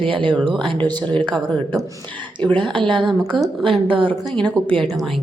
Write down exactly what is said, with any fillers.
ചെറിയാലേ ഉള്ളൂ, അതിൻ്റെ ഒരു ചെറിയൊരു കവർ കിട്ടും. ഇവിടെ അല്ലാതെ നമുക്ക് വേണ്ടവർക്ക് ഇങ്ങനെ കുപ്പിയായിട്ട് വാങ്ങിക്കാം.